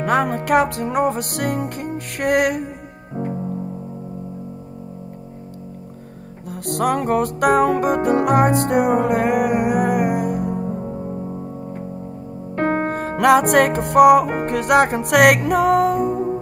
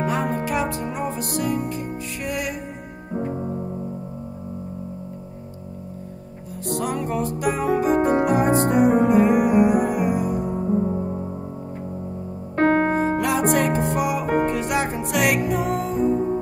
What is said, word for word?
I'm the captain of a sinking ship. The sun goes down but the light's still lit. And I take a fall cause I can take no